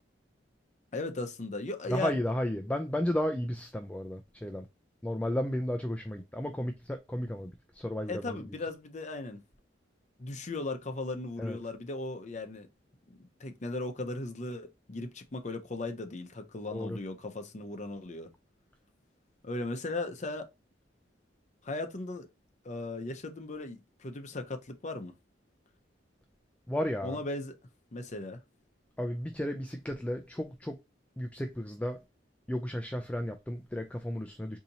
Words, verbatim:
Evet aslında. Yo, Daha iyi, ya daha iyi. Ben bence daha iyi bir sistem bu arada şeyden. Normalden benim daha çok hoşuma gitti. Ama komik komik ama bir tık. Survivor e tabii adamı için. biraz bir de aynen düşüyorlar, kafalarını Evet. vuruyorlar. Bir de o yani teknelere o kadar hızlı girip çıkmak öyle kolay da değil. Takılan Doğru. oluyor, kafasını vuran oluyor. Öyle mesela sen hayatında e, yaşadığın böyle kötü bir sakatlık var mı? Var ya Ona benze mesela. abi, bir kere bisikletle çok çok yüksek bir hızda yokuş aşağı fren yaptım. Direkt kafamın üstüne düştüm.